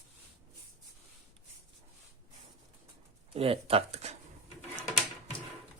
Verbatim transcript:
Ve taktık.